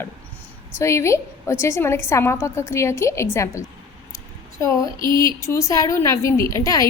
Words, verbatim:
So ఇవి వచ్చేసి మనకి సమాపక క్రియకి ఎగ్జాంపుల్. సో ఈ చూశాడు నవ్వింది అంటే